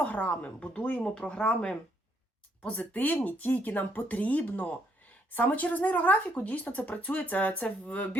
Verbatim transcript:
програми, будуємо програми позитивні, ті, які нам потрібно. Саме через нейрографіку дійсно це працює, це, це в